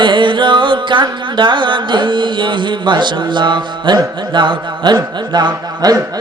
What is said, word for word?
এরো কান্ডা দিয়ে বাসলা আল্লাহ আল্লাহ